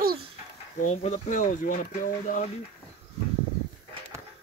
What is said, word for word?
Going for the pills. You want a pill, doggy?